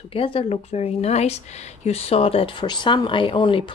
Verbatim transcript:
together, look very nice. You saw that for some I only put